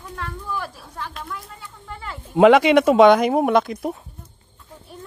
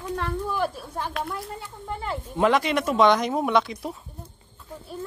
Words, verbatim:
Malaki na to bahay mo, malaki to.